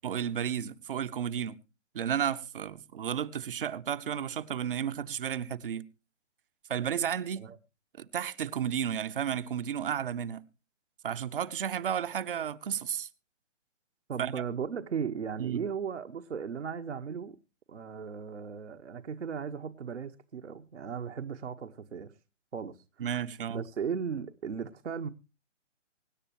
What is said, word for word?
فوق الباريزا، فوق الكومودينو. لان انا في في- غلطت في الشقه بتاعتي وانا بشطب ان ايه، ما خدتش بالي من الحته دي. فالباريزا عندي تحت الكومودينو، يعني فاهم، يعني الكومودينو اعلى منها. فعشان تحط شاحن بقى ولا حاجه قصص. طب فانا. بقول لك ايه، يعني ايه مم. هو، بص اللي انا عايز اعمله. آه انا كده كده عايز احط برايز كتير قوي، يعني انا ما بحبش اعطل في فيش خالص. ماشي اه. بس ايه ال... الارتفاع